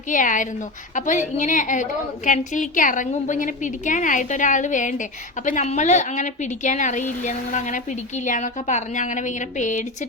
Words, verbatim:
ഒക്കെ ആയിരുന്നു. അപ്പോൾ ഇങ്ങനെ കിണറ്റിലേക്ക് ഇറങ്ങുമ്പോൾ ഇങ്ങനെ പിടിക്കാനായിട്ട് ഒരാൾ വേണ്ടേ. അപ്പം നമ്മൾ അങ്ങനെ പിടിക്കാൻ അറിയില്ല, നിങ്ങൾ അങ്ങനെ പിടിക്കില്ല എന്നൊക്കെ പറഞ്ഞ് അങ്ങനെ ഭയങ്കര പേടിച്ചിട്ട്